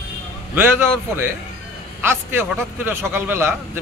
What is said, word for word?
লয়ে যাওয়ার পরে আজকে হঠাৎ করে সকালবেলা যে